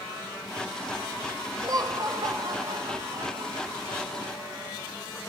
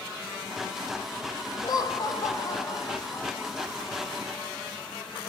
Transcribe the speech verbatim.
(no speech)